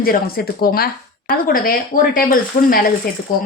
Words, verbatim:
ஜீரகம் சேர்த்துக்கோங்க. அது கூடவே ஒரு டேபிள் ஸ்பூன் மிளகு சேர்த்துக்கோங்க.